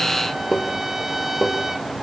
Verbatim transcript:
(no speech)